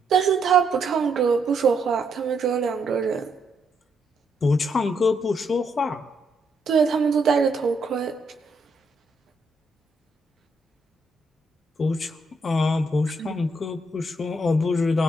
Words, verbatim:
但是他不唱歌，不说话，他们只有两个人。不唱歌不说话，对，他们都戴着头盔。不唱啊、不唱歌不说，哦，不知道。